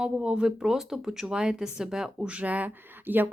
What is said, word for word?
нового ви просто почуваєте себе уже як